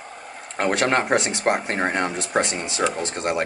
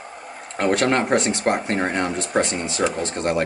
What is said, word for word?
uh, which I'm not pressing spot clean right now, I'm just pressing in circles because I like